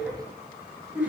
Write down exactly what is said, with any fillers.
(no speech)